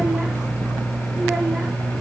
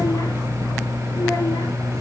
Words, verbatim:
(no speech)